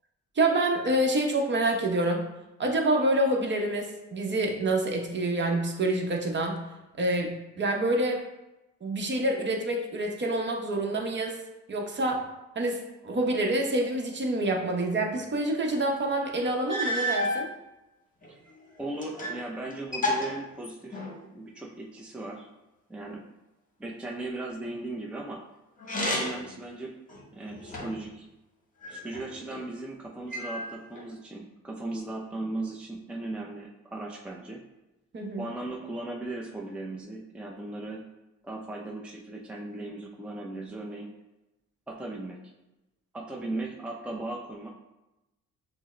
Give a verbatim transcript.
Ya, ben, eee, şeyi çok merak ediyorum. Acaba böyle hobilerimiz bizi nasıl etkiliyor, yani, psikolojik açıdan? Eee, yani, böyle, bir şeyler üretmek, üretken olmak zorunda mıyız? Yoksa, hani, s hobileri sevdiğimiz için mi yapmalıyız? Yani, psikolojik açıdan falan bir ele alalım mı? Ne dersin? Olur. Ya bence hobilerin pozitif birçok etkisi var. Yani üretkenliğe biraz değindiğin gibi ama en önemlisi bence e, psikolojik. Psikolojik açıdan bizim kafamızı rahatlatmamız için, kafamızı dağıtmamız için en önemli araç bence. Hı Bu hı. anlamda kullanabiliriz hobilerimizi. Yani bunları daha faydalı bir şekilde kendi lehimize kullanabiliriz. Örneğin ata binmek. Ata binmek, atla bağ kurmak